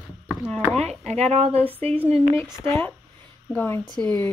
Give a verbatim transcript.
Alright, I got all those seasoning mixed up. I'm going to